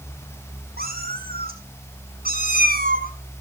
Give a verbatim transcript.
(no speech)